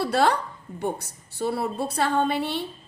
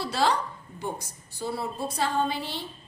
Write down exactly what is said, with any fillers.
the books. So notebooks are how many?